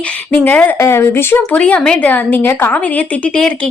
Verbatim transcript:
நீங்க விஷயம் புரியாம நீங்க காவேரியை திட்டிட்டே இருக்கீங்க.